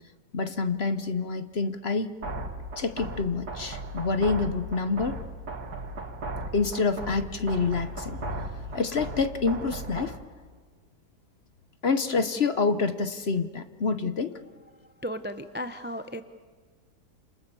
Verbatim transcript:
But sometimes, you know, I think I check it too much, worrying about number instead of actually relaxing. It's like tech improves life and stress you out at the same time. What do you think? Totally. I have a